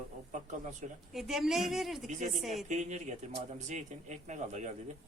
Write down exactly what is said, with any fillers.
O bakkaldan söyle. E demleyi verirdik Bize deseydi. Bize peynir getir madem zeytin, ekmek al da gel dedi.